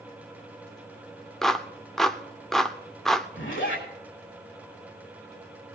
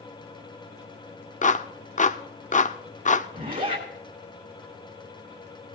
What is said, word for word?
(no speech)